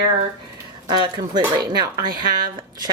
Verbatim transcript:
hair uh, completely. Now I have checked